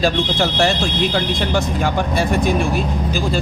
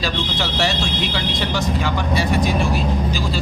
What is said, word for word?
W पे चलता है तो ये कंडीशन बस यहाँ पर ऐसे चेंज होगी। देखो